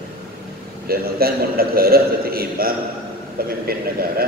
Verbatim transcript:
Dan Sultan Muda Negara seperti imam pemimpin negara